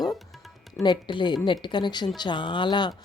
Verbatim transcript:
net net connection చాలా